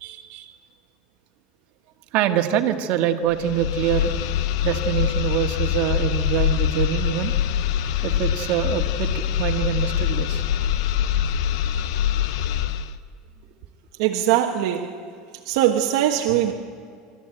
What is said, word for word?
I understand it's uh, like watching a clear destination versus uh, enjoying the journey, even if it's uh, a bit winding and mysterious. Exactly. So besides reading,